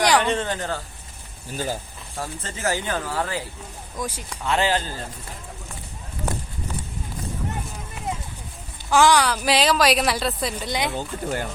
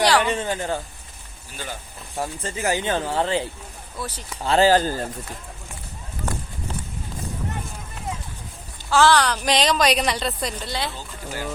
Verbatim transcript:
എന്തുടാ sunset കഴിഞ്ഞാണ് ആറരയായി. ആറേകാലില്ല sunset. ആ മേഘം പോയേക്ക് നല്ല ഡ്രസ് ഉണ്ടല്ലേ.